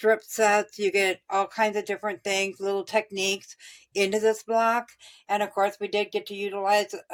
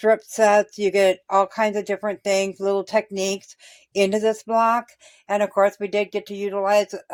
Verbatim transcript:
drip sets. You get all kinds of different things, little techniques into this block. And of course, we did get to utilize